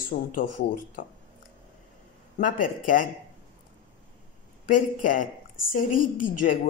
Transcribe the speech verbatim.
presunto furto. Ma perché? Perché se redige